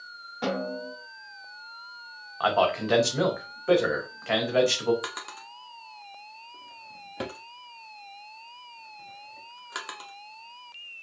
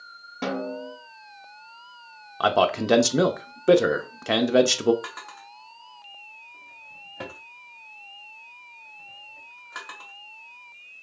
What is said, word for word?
I bought condensed milk, bitter, canned vegetable.